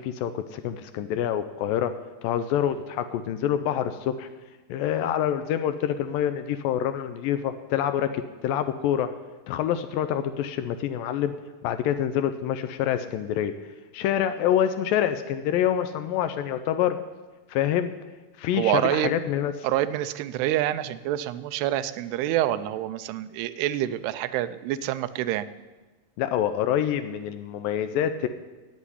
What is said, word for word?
في سواء كنت ساكن في اسكندريه او القاهره، تهزروا وتضحكوا وتنزلوا البحر الصبح، آه، على زي ما قلت لك الميه النضيفه والرمله النضيفه، تلعبوا راكت، تلعبوا كوره، تخلصوا تروحوا تاخدوا الدش المتين يا معلم، بعد كده تنزلوا تتمشوا في شارع اسكندريه. شارع هو اسمه شارع اسكندريه، هم سموه عشان يعتبر فاهم في هو شبه حاجات قريب من بس. قريب من اسكندريه يعني عشان كده سموه شارع اسكندريه، ولا هو مثلا ايه إيه اللي بيبقى الحاجه ليه تسمى بكده يعني؟ لا هو قريب من المميزات